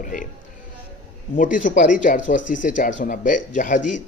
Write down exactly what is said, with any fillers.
है। मोटी सुपारी चार सौ अस्सी से चार सौ नब्बे, जहाजी